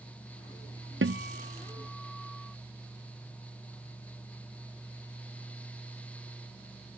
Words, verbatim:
(no speech)